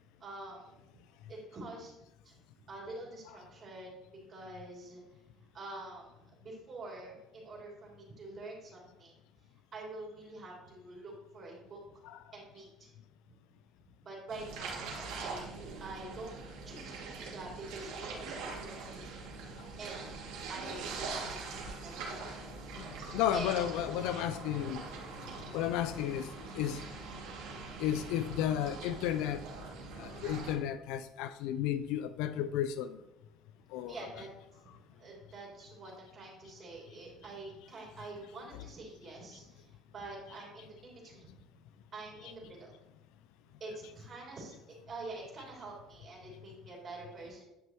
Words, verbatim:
um, it caused a little distraction because um, before, in order for me to learn something, I will really have to look for a book and read. But right now, I I don't choose to do that because I can do it from home and I No, but uh, what what I'm asking, what I'm asking is is is if the internet uh, internet has actually made you a better person, yeah, or that's uh, that's what I'm trying to say. I kind I wanted to say yes, but I'm in the, in between. I'm in the middle. It's kind of uh, yeah, it's kind of helped me and it made me a better person